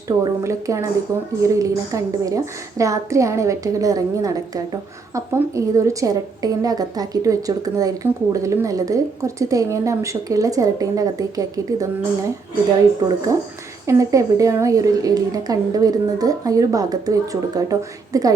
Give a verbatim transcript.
Store റൂമിലൊക്കെയാണ് അധികവും ഈ ഒരു എലീനെ കണ്ടുവരിക. രാത്രിയാണ് ഇവറ്റകൾ ഇറങ്ങി നടക്കുക കേട്ടോ. അപ്പം ഇതൊരു ചിരട്ടേൻ്റെ അകത്താക്കിയിട്ട് വെച്ച് കൊടുക്കുന്നതായിരിക്കും കൂടുതലും നല്ലത്. കുറച്ച് തേങ്ങേൻ്റെ അംശമൊക്കെയുള്ള ചിരട്ടേൻ്റെ അകത്തേക്ക് ആക്കിയിട്ട് ഇതൊന്നും ഇങ്ങനെ വിതറി ഇട്ട് കൊടുക്കുക. എന്നിട്ട് എവിടെയാണോ ഈ ഒരു എലീനെ കണ്ടുവരുന്നത് ആ ഒരു ഭാഗത്ത് വെച്ച് കൊടുക്കുക കേട്ടോ. ഇത്